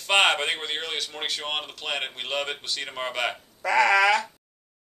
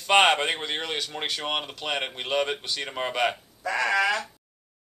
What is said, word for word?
Five. I think we're the earliest morning show on the planet. We love it. We'll see you tomorrow. Bye. Bye.